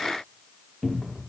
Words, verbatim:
(no speech)